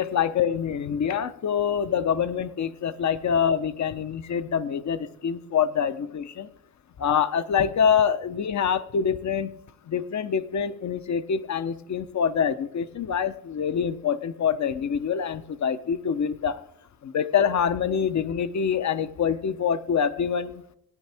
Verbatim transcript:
Yes, like uh, in India, so the government takes us like uh, we can initiate the major schemes for the education. Uh, as like uh, we have two different different different initiative and schemes for the education. Why it's really important for the individual and society to build the better harmony, dignity, and equality for to everyone